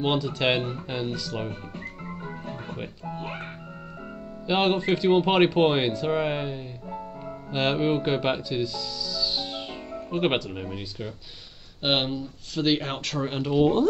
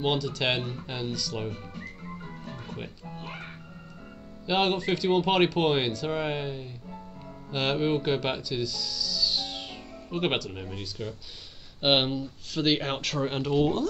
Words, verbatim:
one to ten and slow. Quit. Oh, I got fifty-one party points. Hooray! Uh, we will go back to this. We'll go back to the main menu, screw it. Um, for the outro and all.